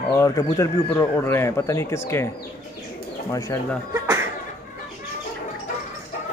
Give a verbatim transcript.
और कबूतर भी ऊपर उड़ रहे हैं, पता नहीं किसके हैं, माशाल्लाह।